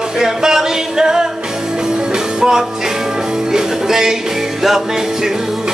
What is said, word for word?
And Bobby loved walked to in the day you loved me too.